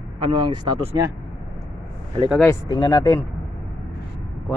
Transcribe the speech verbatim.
ano ang status niya. Halika guys, tingnan natin.